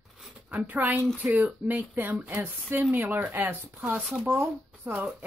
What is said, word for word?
I'm trying to make them as similar as possible. So